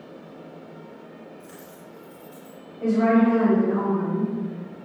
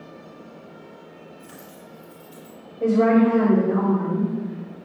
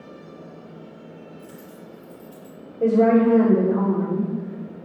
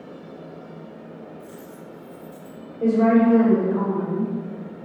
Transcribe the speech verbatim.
His right hand and arm